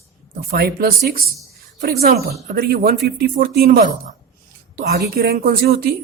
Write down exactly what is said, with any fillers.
तो five plus six. For example अगर ये वन फिफ्टी फोर तीन बार होता तो आगे की रैंक कौन सी होती?